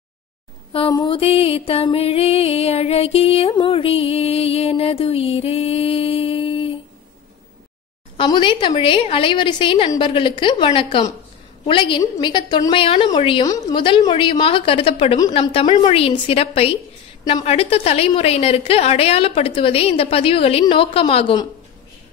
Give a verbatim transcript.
அமுதே தமிழே அழகிய மொழியே எனதுயிரே. அமுதே தமிழே அலைவரிசை நண்பர்களுக்கு வணக்கம். உலகின் மிக தொன்மையான மொழியும் முதல் மொழியுமாக கருதப்படும் நம் தமிழ் மொழியின் சிறப்பை நம் அடுத்த தலைமுறையினருக்கு அடையாளப்படுத்துவதே இந்த பதிவுகளின் நோக்கமாகும்.